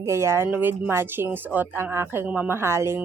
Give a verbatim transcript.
Gayan with matching suot ang aking mamahaling